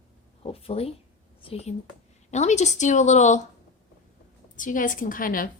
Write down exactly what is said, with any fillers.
hopefully. So you can, and let me just do a little, so you guys can kind of